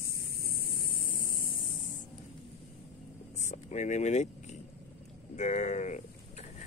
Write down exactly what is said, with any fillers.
Mini-mini the